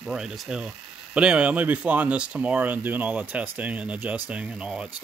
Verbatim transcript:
bright as hell. But anyway, I'm going to be flying this tomorrow and doing all the testing and adjusting and all that stuff.